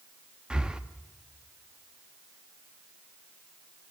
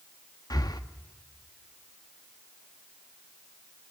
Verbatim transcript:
(no speech)